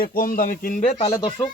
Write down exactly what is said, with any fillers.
কম দামে কিনবে, তাহলে দর্শক